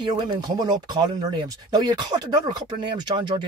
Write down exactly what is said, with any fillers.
your women coming up calling their names. Now, you caught another couple of names, John Jordan.